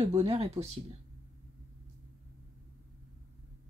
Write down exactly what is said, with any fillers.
Le bonheur est possible.